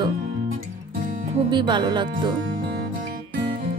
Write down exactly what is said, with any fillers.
খুবই ভালো লাগতো।